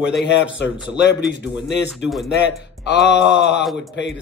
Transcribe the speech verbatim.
where they have certain celebrities doing this, doing that. Oh, I would pay to